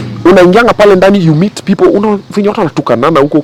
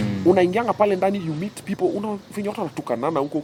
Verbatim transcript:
Unaingianga pale ndani, you meet people, una vinyo watu wanatukanana huko.